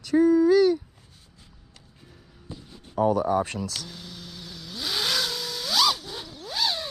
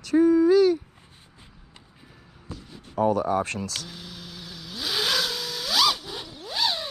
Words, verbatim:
Cheery. All the options.